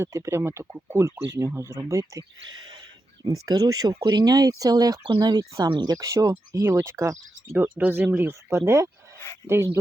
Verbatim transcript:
Прямо таку кульку з нього зробити. Скажу, що вкоріняється легко навіть сам. Якщо гілочка до, до землі впаде, десь до